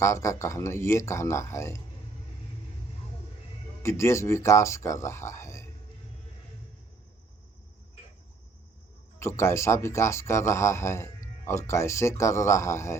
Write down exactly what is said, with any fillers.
सरकार का कहना ये कहना है कि देश विकास कर रहा है, तो कैसा विकास कर रहा है और कैसे कर रहा है